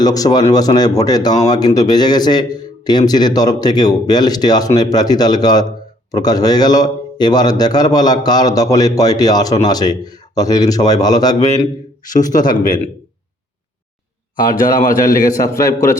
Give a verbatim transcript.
লোকসভা নির্বাচনে ভোটের দামামা কিন্তু বেজে গেছে। টিএমসিদের তরফ থেকেও বিয়াল্লিশটি আসনে প্রার্থী তালিকা প্রকাশ হয়ে গেল। এবার দেখার পালা কার দখলে কয়টি আসন আসে। ততদিন সবাই ভালো থাকবেন, সুস্থ থাকবেন। আর যারা আমার চ্যানেলটিকে সাবস্ক্রাইব করেছে